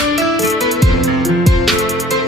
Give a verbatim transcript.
(no speech)